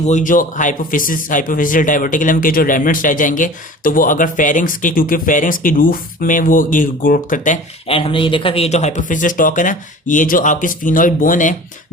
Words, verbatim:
वही जो hypophysis हाइपोफिसियल diverticulum के जो रेमनेंट्स रह जाएंगे तो वो अगर फेरिंग्स के, क्योंकि फेरिंग्स की रूफ में वो ये ग्रोथ करता है। एंड हमने ये देखा कि ये जो हाइपोफिसियल स्टॉक है ना, ये जो आपकी स्फीनॉइड बोन है